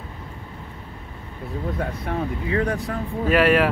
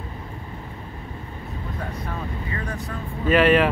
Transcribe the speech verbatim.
Because it was that sound. Did you hear that sound before? Yeah, yeah.